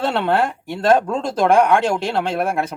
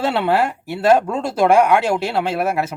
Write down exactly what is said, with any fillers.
நம்ம இந்த ப்ளூடூத்தோட ஆடியோ அவுட்டையும் நம்ம இதில் தான் கனெக்ஷன்